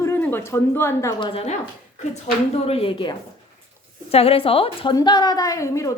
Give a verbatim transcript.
흐르는 걸 전도한다고 하잖아요. 그 전도를 얘기해요. 자, 그래서 전달하다의 의미로